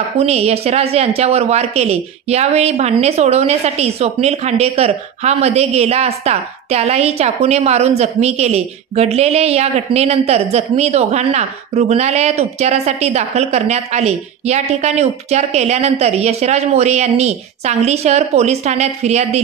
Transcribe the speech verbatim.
चाकूने यशराज यांच्यावर वार केले। यावेळी भांडणे सोडवण्यासाठी स्वप्नील खांडेकर हा मध्ये गेला असता त्यालाही चाकूने मारून जखमी केले। घडलेल्या या घटनेनंतर जखमी दोघांना रुग्णालयात उपचारासाठी दाखल करण्यात आले। या ठिकाणी उपचार केल्यानंतर यशराज मोरे यांनी सांगली शहर पोलीस ठाण्यात फिर्याद दिली।